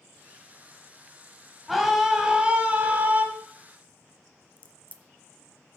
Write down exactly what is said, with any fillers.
(no speech)